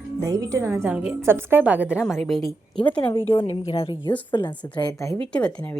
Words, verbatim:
ದಯವಿಟ್ಟು ನನ್ನ ಚಾನಲ್ಗೆ ಸಬ್ಸ್ಕ್ರೈಬ್ ಆಗೋದನ್ನು ಮರಿಬೇಡಿ. ಇವತ್ತಿನ ವಿಡಿಯೋ ನಿಮಗೇನಾದರೂ ಯೂಸ್ಫುಲ್ ಅನಿಸಿದ್ರೆ ದಯವಿಟ್ಟು ಇವತ್ತಿನ